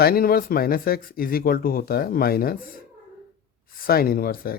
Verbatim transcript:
Sine inverse minus x is equal to होता है minus sine inverse x.